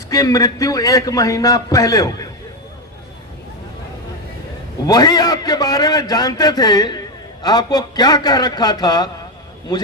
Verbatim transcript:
उसकी मृत्यु एक महीना पहले हो गई। वही आपके बारे में जानते थे, आपको क्या कह रखा था